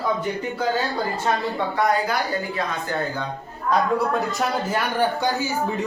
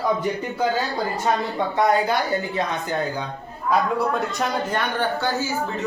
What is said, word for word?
Objective कर रहे हैं, परीक्षा में पक्का आएगा, यानी कि यहाँ से आएगा। आप लोगों को परीक्षा में ध्यान रखकर ही इस वीडियो